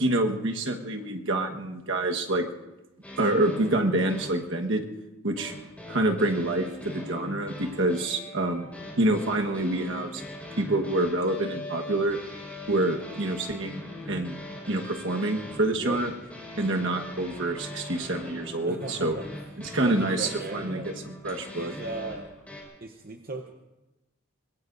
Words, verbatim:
you know, recently we've gotten guys like, or we've gotten bands like Vended, which kind of bring life to the genre because, um, you know, finally we have people who are relevant and popular who are, you know, singing and, you know, performing for this genre, and they're not over sixty, seventy years old. So it's kind of nice to finally get some fresh blood. Is, uh, is Sleep Token?